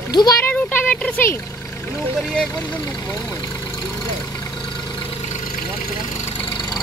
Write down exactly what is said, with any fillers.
दोबारा रोटावेटर से ही करिए एक बार।